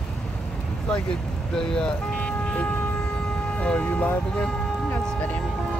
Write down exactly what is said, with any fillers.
It's like it, they, uh, it, oh, are you live again? I'm not studying.